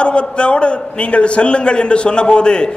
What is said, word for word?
ஆர்வத்தோடு நீங்கள் செல்லுங்கள் என்று சொன்னபோது